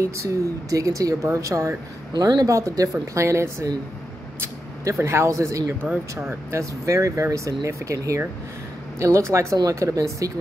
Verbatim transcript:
to dig into your birth chart, learn about the different planets and different houses in your birth chart. That's very, very significant here. It looks like someone could have been secretly